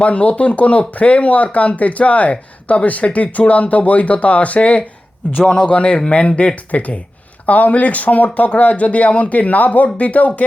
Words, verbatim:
বা নতুন কোনো ফ্রেমওয়ার্ক আনতে চায়, তবে সেটির চূড়ান্ত বৈধতা আসে জনগণের ম্যান্ডেট থেকে। আওয়ামী লীগ সমর্থকরা যদি এমনকি না ভোট দিতেও